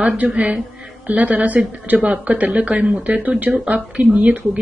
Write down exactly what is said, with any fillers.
आज जो है अल्लाह ताला से जब आपका तल्लक कायम होता है तो जब आपकी नीयत होगी